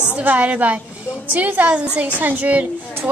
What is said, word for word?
divided by two thousand six hundred